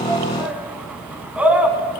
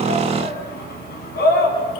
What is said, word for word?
Oh!